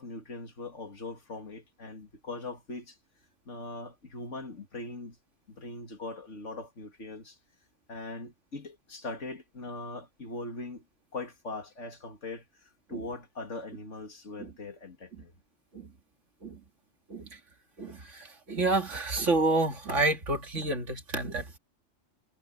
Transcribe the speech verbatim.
nutrients were absorbed from it, and because of which uh, human brains brains got a lot of nutrients, and it started uh, evolving quite fast as compared to what other animals were there at that time. Yeah, so I totally understand that.